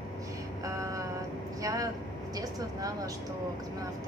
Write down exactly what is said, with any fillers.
Я с детства знала, что космонавты